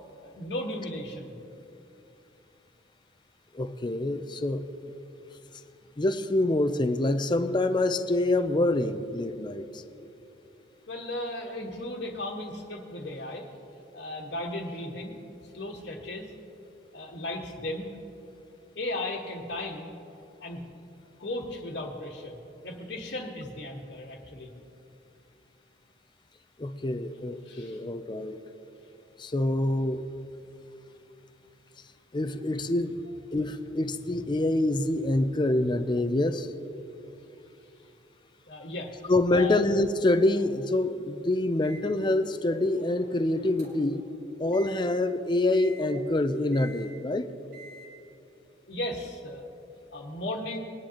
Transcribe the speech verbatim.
No divination. Okay, so just few more things. Like sometime I stay up worrying late nights. Well, uh, include a calming script with A I, uh, guided breathing, slow stretches, uh, lights dim. A I can time and coach without pressure. Repetition is the anchor, actually. Okay, okay, all right. So if it's if it's the A I is the anchor in a day, yes. Uh, yes. So mental Uh, health study, so the mental health study and creativity all have A I anchors in a day, right? yes, uh, uh, morning